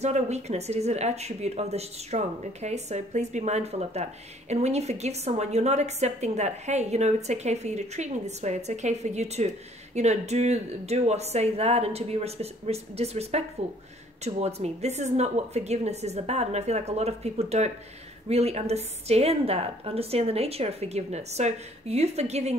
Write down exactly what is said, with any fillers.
It's not a weakness, it is an attribute of the strong, okay? So please be mindful of that. And when you forgive someone, you're not accepting that, hey, you know, it's okay for you to treat me this way. It's okay for you to, you know, do, do or say that and to be disrespectful towards me. This is not what forgiveness is about. And I feel like a lot of people don't really understand that, understand the nature of forgiveness. So you forgiving